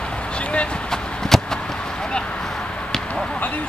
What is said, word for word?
Şimdi. Hadi. Hadi.